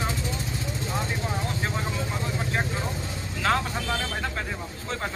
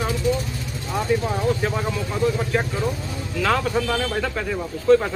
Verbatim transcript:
हमको आप एक बार आओ, सेवा का मौका दो, एक बार चेक करो, ना पसंद आने भाई साहब पैसे वापस, कोई पैसा